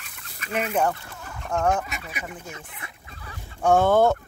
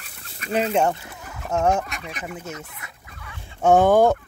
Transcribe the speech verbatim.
There you go. Oh, here come the geese. Oh,